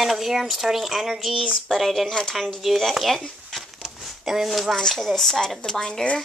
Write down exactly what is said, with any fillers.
And over here I'm starting energies, but I didn't have time to do that yet. Then we move on to this side of the binder.